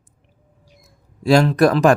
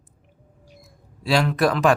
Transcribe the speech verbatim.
Yang keempat,